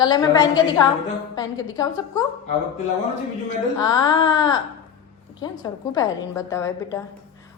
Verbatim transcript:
गले में पहन के दिखाओ, पहन के दिखाओ सबको। हाँ क्या सरखू पहरीने बतावाय बेटा।